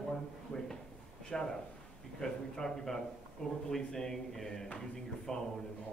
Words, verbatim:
One quick shout out, because we're talking about over-policing and using your phone and all